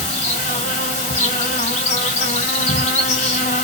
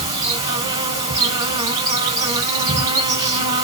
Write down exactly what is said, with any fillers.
(no speech)